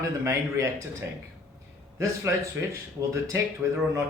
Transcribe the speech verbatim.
in the main reactor tank. This float switch will detect whether or not